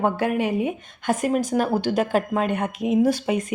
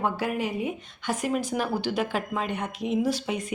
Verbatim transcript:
ಒಗ್ಗರಣೆಯಲ್ಲಿ ಹಸಿಮೆಣಸನ್ನ ಉದ್ದುದ್ದ cut ಮಾಡಿ ಹಾಕಿ ಇನ್ನೂ spicy